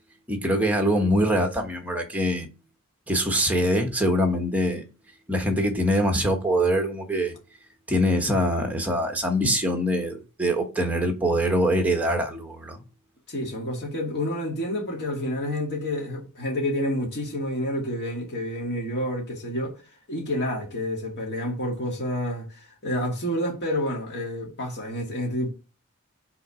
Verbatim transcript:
Y creo que es algo muy real también, ¿verdad? Que, que sucede seguramente la gente que tiene demasiado poder, como que tiene esa, esa, esa ambición de, de obtener el poder o heredar algo, ¿verdad? Sí, son cosas que uno no entiende porque al final es gente que, gente que tiene muchísimo dinero, que vive, que vive en New York, qué sé yo, y que nada, que se pelean por cosas eh, absurdas, pero bueno, eh, pasa en este, en este